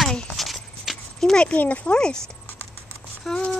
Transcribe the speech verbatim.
Why? You might be in the forest. Uh,